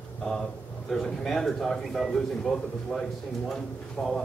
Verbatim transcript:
Uh, there's a commander talking about losing both of his legs, seeing one fall off